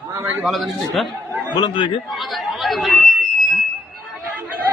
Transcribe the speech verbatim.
হ্যাঁ বলুন তো দেখি।